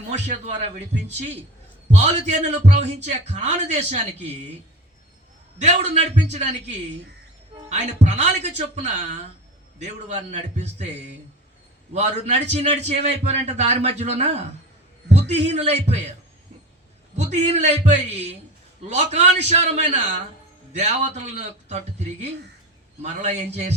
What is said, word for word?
మోషే ద్వారా విడిపించి పాలు తేనెలు ప్రవహించే కనాను దేశానికి దేవుడు నడిపించడానికి ఆయన ప్రణాళిక చొప్పున దేవుడు వారిని నడిపిస్తే వారు నడిచి నడిచి ఏమైపోయారంటే దారి మధ్యలోన బుద్ధిహీనులైపోయారు. బుద్ధిహీనులైపోయి లోకానుసారమైన దేవతలను తట్టు తిరిగి మరలా ఏం చేశారు?